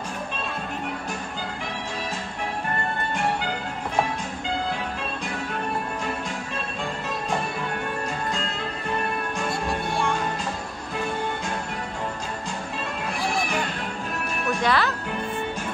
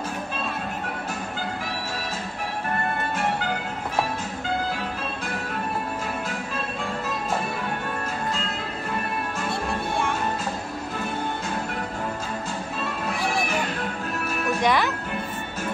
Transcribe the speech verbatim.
Udah?